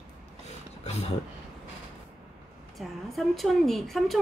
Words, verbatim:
잠깐만. 자, 삼촌님, 삼촌